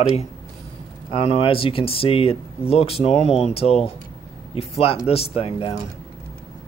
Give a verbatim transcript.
I don't know, as you can see, it looks normal until you flap this thing down.